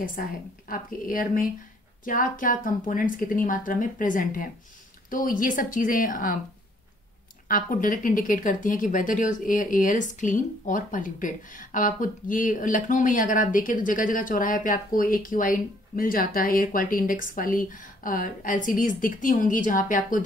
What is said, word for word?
कैसा है, आपके एयर में क्या क्या कंपोनेंट्स कितनी मात्रा में प्रेजेंट है। तो ये सब चीजें आपको डायरेक्ट इंडिकेट करती हैं कि whether your air is clean और पॉल्यूटेड। अब आपको ये लखनऊ में ही अगर आप देखें तो जगह जगह चौराहे पे आपको एक क्यू आई मिल जाता है, एयर क्वालिटी इंडेक्स वाली एलसीडीज दिखती होंगी, जहां पे आपको